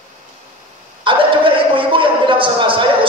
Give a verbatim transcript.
Ada juga ibu-ibu yang bilang sama saya,